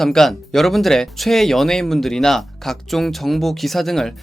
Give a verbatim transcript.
잠깐, 여러분들의 최애 연예인분들이나 각종 정보 기사 등을